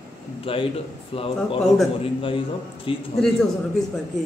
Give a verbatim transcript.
Dried flower powder, powder moringa is of three thousand rupees per kg.